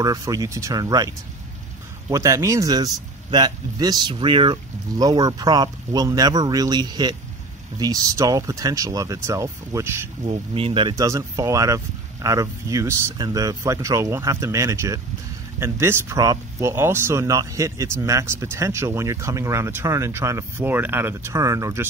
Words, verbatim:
order for you to turn right. What that means is that this rear lower prop will never really hit the stall potential of itself, which will mean that it doesn't fall out of out of use and the flight controller won't have to manage it. And this prop will also not hit its max potential when you're coming around a turn and trying to floor it out of the turn, or just